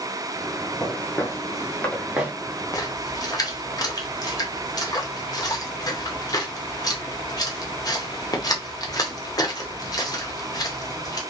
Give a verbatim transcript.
(no speech)